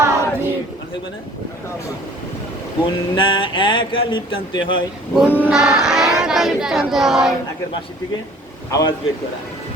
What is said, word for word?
গুন্না এক আলিফ টানতে হয়, গুন্না এক আলিফ টানতে হয়। আগের বাঁশি থেকে আওয়াজ বের করা।